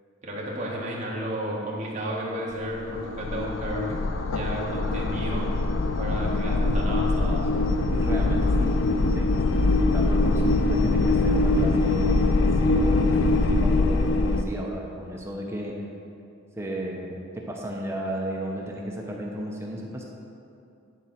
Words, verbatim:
Creo que te puedes imaginar lo complicado que puede ser por tu cuenta buscar ya contenido para clases tan avanzadas. Realmente sí, sí. Tanto el profesor que tiene que ser una clase sí, sí, ahora con eso de que se te pasan ya de dónde tenés que sacar la información, eso pasa.